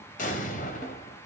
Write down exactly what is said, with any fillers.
(no speech)